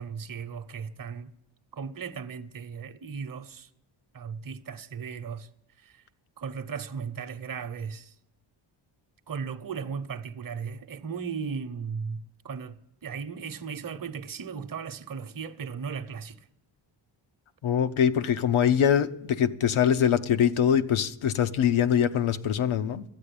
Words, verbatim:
ciegos que están completamente idos, autistas severos, con retrasos mentales graves, con locuras muy particulares. Es muy... Cuando ahí eso me hizo dar cuenta que sí me gustaba la psicología, pero no la clásica. Ok, porque como ahí ya de que te sales de la teoría y todo y pues te estás lidiando ya con las personas, ¿no?